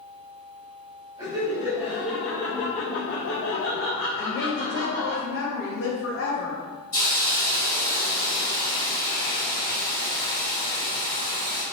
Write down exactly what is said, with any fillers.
And may the temple of memory live forever.